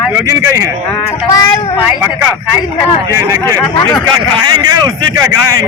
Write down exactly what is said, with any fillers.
योगिन गई है पक्का। ये देखिए जिसका खाएंगे उसी का गाएंगे।